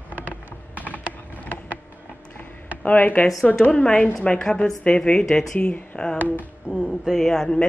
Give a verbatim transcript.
Alright guys, so don't mind my cupboards, they're very dirty. Um, they are messy.